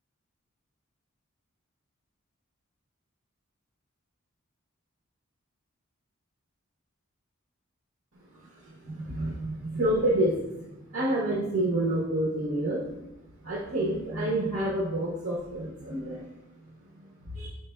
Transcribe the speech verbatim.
Floppy disks. I haven't seen one of those in years. I think I have a box of them somewhere.